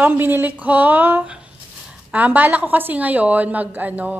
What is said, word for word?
Ang binili ko, um, bala ko kasi ngayon mag ano,